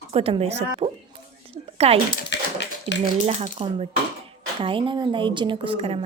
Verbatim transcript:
ಕೊತ್ತಂಬರಿ ಸೊಪ್ಪು, ಕಾಯಿ ಇದನ್ನೆಲ್ಲ ಹಾಕ್ಕೊಂಬಿಟ್ಟು ಕಾಯಿನ ಒಂದು ಐದು ಜನಕ್ಕೋಸ್ಕರ